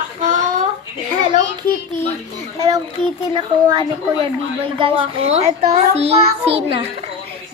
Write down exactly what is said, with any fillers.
Ako, Hello Kitty. Hello Kitty nakuha ni Kuya Biboy, guys. Ito, si Sina.